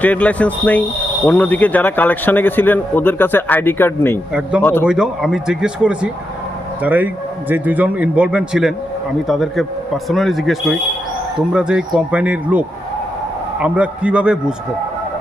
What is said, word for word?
Trade licence নেই, অন্যদিকে যারা কালেকশনে গেছিলেন ওদের কাছে আইডি কার্ড নেই, একদম অবৈধ। আমি জিজ্ঞেস করেছি যারাই যে দুজন ইনভলভমেন্ট ছিলেন, আমি তাদেরকে পার্সোনালি জিজ্ঞেস করি তোমরা যে কোম্পানির লোক আমরা কিভাবে বুঝবো?